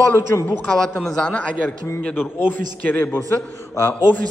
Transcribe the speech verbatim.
Misol uchun bu qavatimizni agar kimgadir ofis kerak bo'lsa, ofis